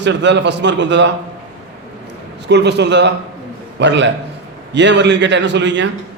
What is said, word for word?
எடுத்ததால் first mark வந்ததா? School first வந்ததா? வரல. ஏன் வரலன்னு கேட்டால் என்ன சொல்லுவீங்க?